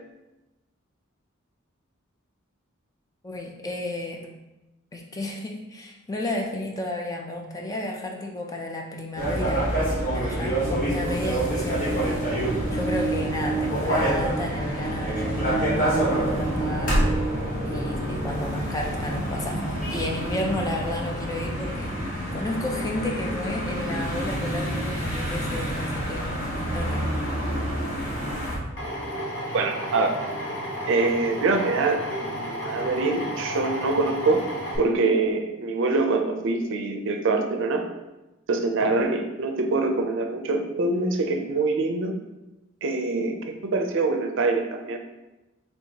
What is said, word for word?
Uy, eh, es que no la definí todavía. Me gustaría viajar tipo para la Ya primavera, acá es como que subió viajar eso como una mismo, pero media ¿dónde sale estación. cuarenta y uno? Yo creo que nada, temporada alta en cuarenta. el verano de Eh, ¿A qué tasa? Yucatán, Córdoba y, y cuando más caros están los pasajes. Y en invierno la verdad no quiero ir porque conozco gente que fue en la ola polar y dice que no sé qué. No, no. Bueno, a ver. Eh, primero que nada, a Medellín yo no conozco porque mi vuelo cuando fui fui directo a Barcelona. Entonces, la verdad que no te puedo recomendar mucho. Todo el mundo dice que es muy lindo. Eh, que es muy parecido a Buenos Aires también.